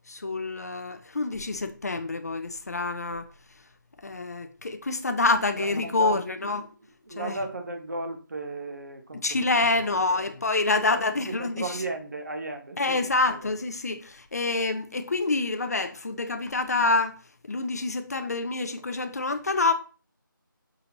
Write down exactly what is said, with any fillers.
sul undici settembre, poi che strana, eh, che- questa data che La ricorre, data, no? la Cioè, data del golpe cileno e contro, poi la data contro dell'undici. Allende, Allende, Eh, sì, esatto, sì, sì. E, e quindi, vabbè, fu decapitata l'undici settembre del millecinquecentonovantanove